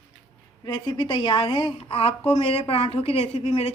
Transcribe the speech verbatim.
Recipe तैयार है। आपको मेरे पराठों की रेसिपी मेरे